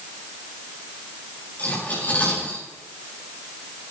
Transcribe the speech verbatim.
(no speech)